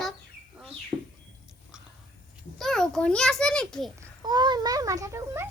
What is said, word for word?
তোৰ কণী আছে নেকি? ঐ মাৰ মাথাটো মাৰ